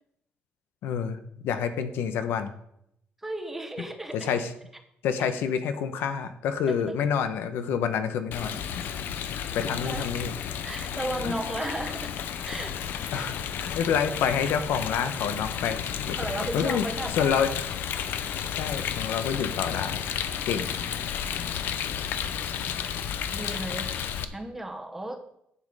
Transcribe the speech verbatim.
เอออยากให้เป็นจริงสักวันเฮ้ย จะใช้จะใช้ชีวิตให้คุ้มค่าก็คือไม่นอนนะก็คือวันนั้นก็คือไม่นอนไปทำนู่นทำนี่ระวังนกนะไม่เป็นไรปล่อยให้เจ้าของร้านเขาน็อกไปเออเราเป็นเจ้าไม่จับส่วนเราใช่ของเราก็อยู่ต่อได้เก่งดีเลยงั้นเดี๋ยว